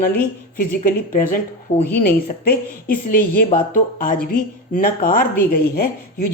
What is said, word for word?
Physically present हो ही नहीं सकते, इसलिए ये बात तो आज भी नकार दी गई है।